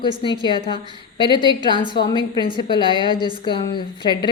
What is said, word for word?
को इसने किया था। पहले तो एक ट्रांसफॉर्मिंग प्रिंसिपल आया जिसका फ्रेडरिक